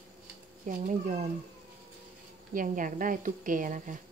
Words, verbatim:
ยังไม่ยอมยังอยากได้ตุ๊กแกนะคะ